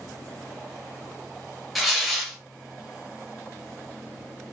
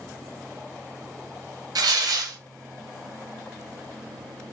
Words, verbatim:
(no speech)